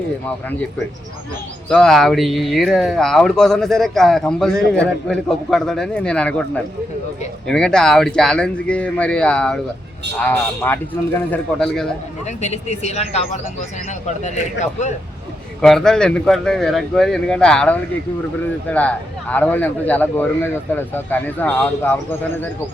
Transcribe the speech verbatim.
మా ఫ్రెండ్ చెప్పాడు. సో ఆవిడ హీరో ఆవిడ కోసం సరే కంపల్సరీ విరాట్ కోహ్లీ కప్పు కొడతాడని నేను అనుకుంటున్నాను. ఎందుకంటే ఆవిడ ఛాలెంజ్కి మరి ఆవిడ మాట ఇచ్చినందుకైనా సరే కొట్టాలి కదా. కొడతాడు, ఎందుకు కొడతాడు విరాట్ కోహ్లీ? ఎందుకంటే ఆడవాళ్ళకి ఎక్కువ ప్రిఫరెన్స్ ఇస్తాడు. ఆడవాళ్ళని ఎంతో చాలా గౌరవంగా చూస్తాడు. సో కనీసం ఆవిడ ఆవిడ కోసమైనా సరే